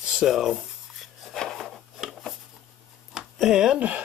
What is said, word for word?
So, and